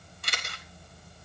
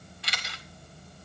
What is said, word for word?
(no speech)